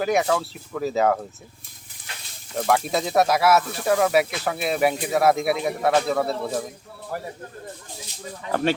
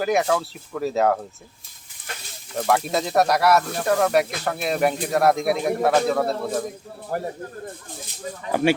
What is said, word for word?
করে account shift করে দেওয়া হয়েছে। বাকিটা যেটা টাকা আছে সেটা ব্যাংকের সঙ্গে ব্যাংকের যারা আধিকারিক আছে তারা যে ওনাদের বোঝাবেন। আপনি